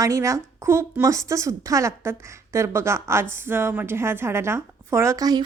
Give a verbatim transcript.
आणि ना खूप मस्तसुद्धा लागतात. तर बघा आज माझ्या ह्या झाडाला फळं काही